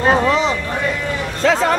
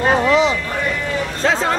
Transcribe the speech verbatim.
Sasa